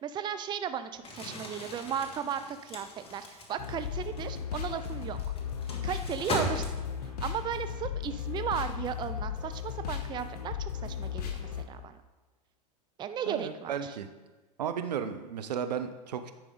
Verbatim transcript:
Mesela şey de bana çok saçma geliyor, böyle marka marka kıyafetler. Bak kalitelidir, ona lafım yok. Kaliteliyi alırsın. Ama böyle sırf ismi var diye alınan saçma sapan kıyafetler çok saçma geliyor mesela bana. Yani ne gerek var? Belki. Ama bilmiyorum. Mesela ben çok